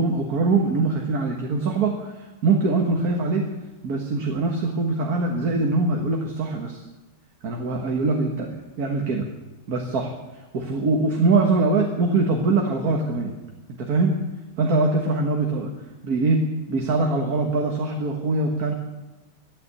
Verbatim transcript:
واقرارهم ان هم خايفين عليك. لكن صاحبك ممكن اه يكون خايف عليك بس مش هيبقى نفس الخوف بتاع اهلك، زائد ان هو هيقول لك الصح بس، يعني هو هيقول لك انت اعمل كده بس صح، وفي, وفي معظم الاوقات ممكن يطبل لك على الغلط كمان، انت فاهم؟ فانت لو تفرح ان هو بي ايه بيساعدك على الغلط بقى، ده صاحبي واخويا وبتاع،